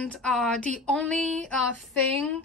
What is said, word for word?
And uh, the only uh, thing